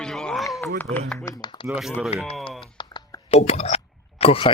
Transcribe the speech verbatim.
Будьмо. Будьмо. Давай второе. Опа. Кохай.